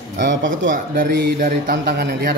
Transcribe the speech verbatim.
Uh, Pak Ketua, dari dari tantangan yang dihadapi